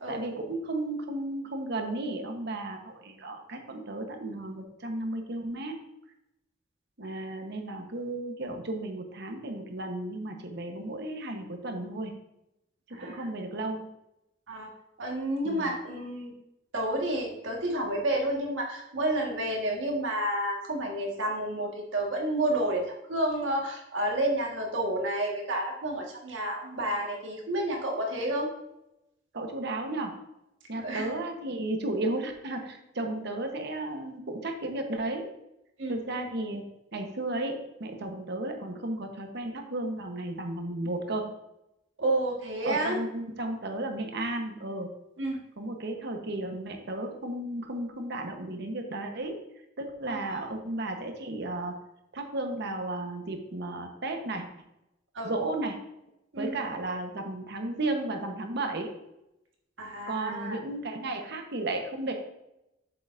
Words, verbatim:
tại vì Ừ. cũng không không không gần ý, ông bà nội ở cách bọn tớ tận ờ, một trăm năm mươi ki lô mét, à, nên là cứ kiểu trung bình một tháng về một lần, nhưng mà chỉ về có mỗi hai ngày cuối tuần thôi, chứ cũng không À, về được lâu. à, ờ, nhưng Ừ. mà ừm, tớ thì tớ thi thoảng mới về thôi, nhưng mà mỗi lần về nếu như mà không phải ngày rằm mùng một thì tớ vẫn mua đồ để thắp hương, ờ, ờ, lên nhà thờ tổ này, với cả thắp hương ở trong nhà ông bà này, thì không biết nhà cậu có thế không? Cậu chu đáo nhở. Nhà tớ á thì chủ yếu là chồng tớ sẽ ờ, phụ trách cái việc đấy. Thực Ừ. ra thì ngày xưa ấy mẹ chồng tớ lại còn không có thói quen thắp hương vào ngày rằm và mùng một cơ. Ồ thế Ở á. trong trong tớ là Nghệ An, ừ, Ừ. có một cái thời kỳ là mẹ tớ không không không đả động gì đến việc đấy, tức là Ờ. ông bà sẽ chỉ ờ, thắp hương vào ờ, dịp ờ, Tết này, Ừ. giỗ này, với Ừ. cả là rằm tháng Giêng và rằm tháng bảy. Còn À. những cái ngày khác thì lại không để